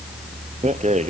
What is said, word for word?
Ok,